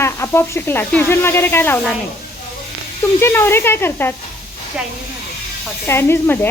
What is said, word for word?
आपोआप शिकला, ट्युशन वगैरे काय लावला नाही. तुमचे नवरे काय करतात? चायनीजमध्ये. चायनीजमध्ये